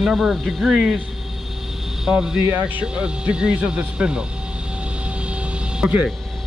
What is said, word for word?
number of degrees of the actual uh, degrees of the spindle. Okay,